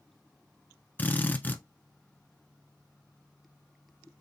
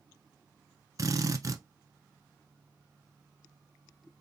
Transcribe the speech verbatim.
(no speech)